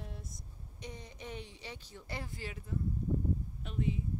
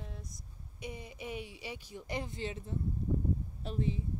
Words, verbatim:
É, é, é aquilo, é verde ali.